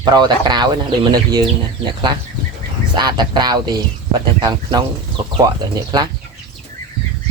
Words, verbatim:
pro ta cào nè đôi mình được dương nè nè khác xa ta cào thì bắt tay càng nóng có quạ rồi nè khác